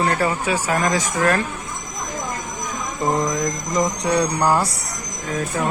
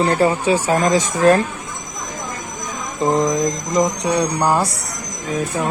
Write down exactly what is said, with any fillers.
এটা হচ্ছে সাইনা রেস্টুরেন্ট। তো এগুলো হচ্ছে মাছ। এটা